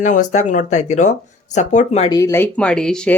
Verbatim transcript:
ಹೊಸದಾಗಿ ನೋಡ್ತಾ ಇದ್ದೀರೋ ಸಪೋರ್ಟ್ ಮಾಡಿ, ಲೈಕ್ ಮಾಡಿ, ಶೇರ್